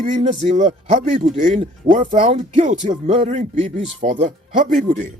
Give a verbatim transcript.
Nazila Habibuddin were found guilty of murdering Bibi's father, Habibuddin.